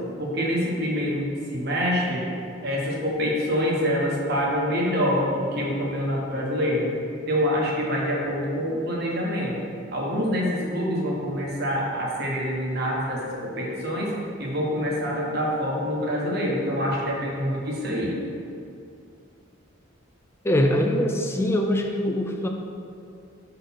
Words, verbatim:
porque nesse primeiro semestre, essas competições elas pagam melhor do que o Campeonato Brasileiro. Então, eu acho que vai de acordo com o planejamento. Alguns desses clubes vão começar a ser eliminados dessas competições e vão começar a dar foco no brasileiro. Então, eu acho que depende muito disso aí. É, ainda assim, eu acho que o, o